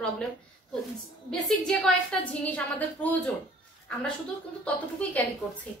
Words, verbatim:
Problem. তো basic যে কয়েকটা জিনিস আমাদের প্রয়োজন আমরা শুধু কিন্তু ততটুকুই ক্যারি করছি।